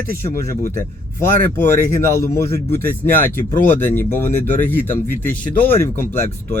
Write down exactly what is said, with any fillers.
знаєте, що може бути? Фари по оригіналу можуть бути зняті, продані, бо вони дорогі, там дві тисячі доларів комплект стоять.